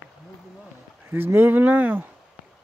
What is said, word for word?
Moving on. He's moving now.